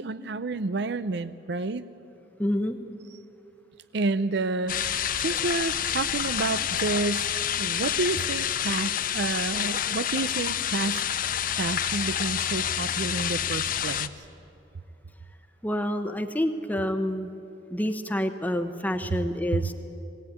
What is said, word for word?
on our environment, right? Mm-hmm. And uh, since we're talking about this, what do you think fast? Uh, what do you think fast fashion became so popular in the first place? Well, I think um, this type of fashion is